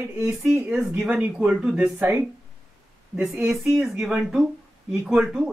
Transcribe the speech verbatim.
A C is given equal to this side. This A C is given to equal to